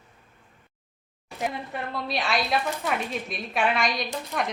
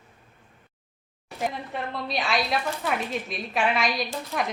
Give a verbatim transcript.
त्यानंतर मग मी आईला पण साडी घेतलेली, कारण आई एकदम साध्या